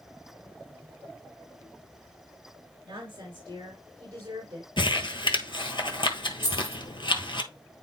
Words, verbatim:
Nonsense, dear. He deserved it.